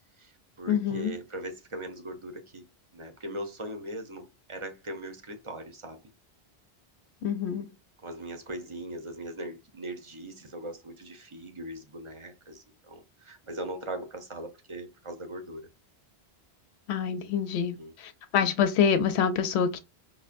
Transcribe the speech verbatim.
Uhum. Porque pra ver se fica menos gordura aqui, né. Porque meu sonho mesmo era ter o meu escritório, sabe. Uhum. Com as minhas coisinhas, as minhas ner nerdices, eu gosto muito de figures, bonecas, então mas eu não trago pra sala porque por causa da gordura. Ah, entendi. Uhum. Mas você você é uma pessoa que